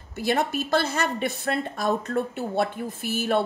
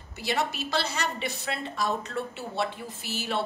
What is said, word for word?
you know, people have different outlook to what you feel or